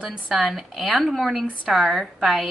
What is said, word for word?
Sun and Morning Star by